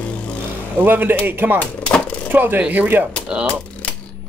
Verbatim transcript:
eleven to eight. Come on. twelve to eight. Here we go. Oh.